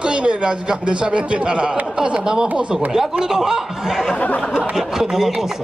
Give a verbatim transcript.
低いねラジカンで喋ってたら。母さん生放送これ。ヤクルトファン。これ生放送。